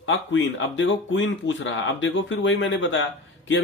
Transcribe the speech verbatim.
a queen, अब देखो queen पूछ रहा, अब देखो फिर वही मैंने बताया कि